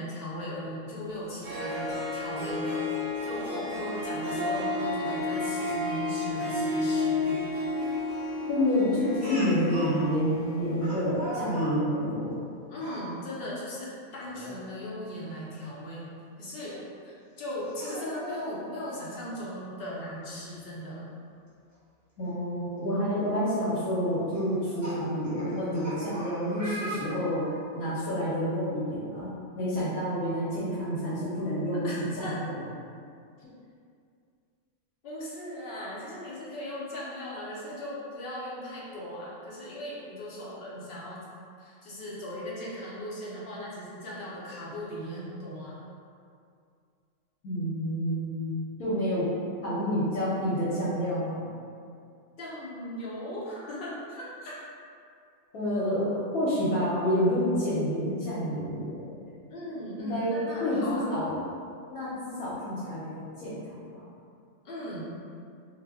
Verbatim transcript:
肠胃而就没有其他的调味料，所以我跟我朋友讲的时候，我都觉得这其实很适合吃食物。后面就是有点盐盐的酱油锅。嗯，真的就是单纯的用盐来调味，可是就其实真的没有没有想象中的难吃，真的。哦，我还我还想说，我就是厨房里的那个酱料，我是时候拿出来多用一点吧。没想到原来健康餐是不能用酱料的。不是啦，就是你是可以用酱料的，可是就不要用太多啊。可是因为你就说好了，你想要就是走一个健康路线的话，那其实酱料的卡路里也很多啊。嗯，就没有卡路里比较低的酱料吗？酱油，呃，或许吧，我有用减盐酱油，嗯嗯，应该那那很会，好啊。至少那至少听起来比较健康吧。嗯，